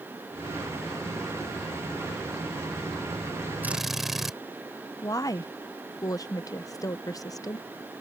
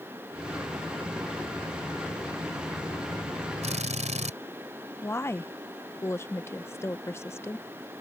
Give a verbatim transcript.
Why? Foolish Mitya still persisted.